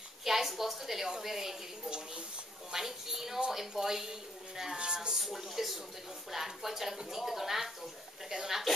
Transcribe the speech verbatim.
che ha esposto delle opere di Riboni, un manichino e poi un, uh, il tessuto di un foulard. Poi c'è la boutique Donato, perché Donato